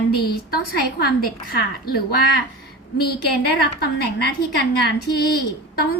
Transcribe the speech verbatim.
ดีต้องใช้ความเด็ดขาดหรือว่ามีเกณฑ์ได้รับตำแหน่งหน้าที่การงานที่ต้อง